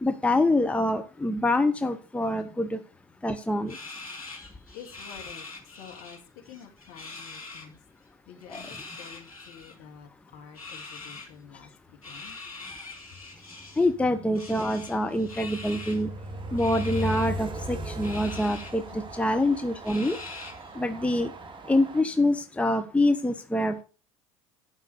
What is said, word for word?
but I'll uh, branch out for a good croissant. It's worth it. So, uh, speaking of trying new things, did you end up going to that art exhibition last weekend? I did. It was uh, incredible. The modern art of section was a bit challenging for me, but the impressionist uh, pieces were